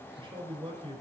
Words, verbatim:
I shall be working